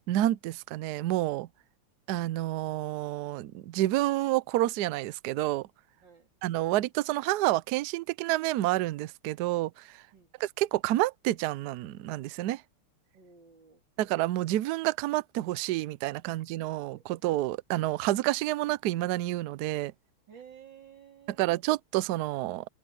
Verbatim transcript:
なんですかね、もう、あの、自分を殺すじゃないですけど、はい。あの、割とその母は献身的な面もあるんですけど、うん。なんか結構構ってちゃんなんなんですよね。おー。だからもう自分が構ってほしいみたいな感じのことを、あの、恥ずかしげもなく未だに言うので、へえ。だからちょっとその、